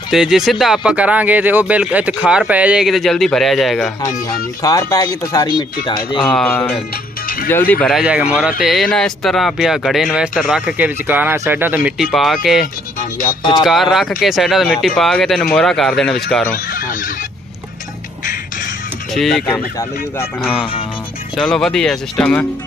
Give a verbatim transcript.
ਤੇ ਜੇ ਸਿੱਧਾ ਆਪਾਂ ਕਰਾਂਗੇ ਤੇ ਉਹ ਬਿਲਕੁਲ ਤੇ ਖਾਰ ਪੈ ਜਾਏਗੀ ਤੇ ਜਲਦੀ ਭਰਿਆ ਜਾਏਗਾ। ਹਾਂਜੀ ਹਾਂਜੀ ਖਾਰ ਪੈਗੀ ਤਾਂ ਸਾਰੀ ਮਿੱਟੀ ਤਾਂ ਆ ਜਾਏਗੀ, ਜਲਦੀ ਭਰਿਆ ਜਾਏਗਾ ਮੋਰਾ। ਤੇ ਇਹ ਨਾ ਇਸ ਤਰ੍ਹਾਂ ਪਿਆ ਗੜੇ ਨੂੰ ਇਸ ਤਰ੍ਹਾਂ ਰੱਖ ਕੇ ਵਿਚਕਾਰਾਂ ਸਾਈਡਾਂ ਤੇ ਮਿੱਟੀ ਪਾ ਕੇ, ਹਾਂਜੀ ਆਪਾਂ ਵਿਚਕਾਰ ਰੱਖ ਕੇ ਸਾਈਡਾਂ ਤੇ ਮਿੱਟੀ ਪਾ ਕੇ ਤੇ ਮੋਰਾ ਕਰ ਦੇਣਾ ਵਿਚਕਾਰੋਂ। ਹਾਂਜੀ ਠੀਕ ਹੈ ਚੱਲ ਜੂਗਾ ਆਪਣਾ। ਹਾਂ ਹਾਂ ਚਲੋ ਵਧੀਆ ਸਿਸਟਮ ਹੈ।